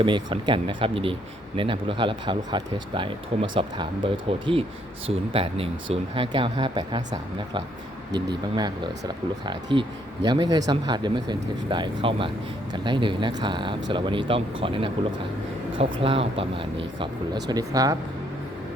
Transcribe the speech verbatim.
เมย์ขอนแก่นนะครับยินดีแนะนำผู้ลูกค้าและพาลูกค้าเทสไดรฟ์โทรมาสอบถามเบอร์โทรที่ศูนย์ แปด หนึ่ง ศูนย์ ห้า เก้า ห้า แปด ห้า สามนะครับยินดีมากๆเลยสำหรับผู้ลูกค้าที่ยังไม่เคยสัมผัสยังไม่เคยเทสไดรฟ์เข้ามากันได้เลยนะครับสำหรับวันนี้ต้องขอแนะนำผู้ลูกค้าคร่าวๆประมาณนี้ขอบคุณและสวัสดีครับ